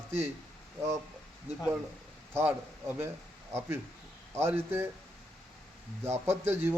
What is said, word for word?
થી નિર્માણ થાળ અમે આપ્યું. આ રીતે દાંપત્ય જીવન